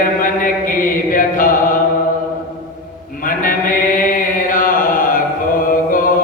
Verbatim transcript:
मन की व्यथा मन में